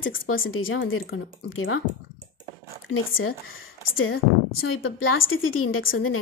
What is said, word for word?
Six பர்சன்டேஜாக வந்து இருக்கணும். ஓகேவா? நெக்ஸ்ட்டு ஸோ இப்போ பிளாஸ்டிசிட்டி இண்டெக்ஸ் வந்து